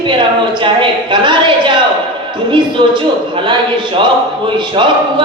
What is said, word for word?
में रहो चाहे किनारे जाओ, तुम्ही सोचो भला ये शौक कोई शौक हुआ?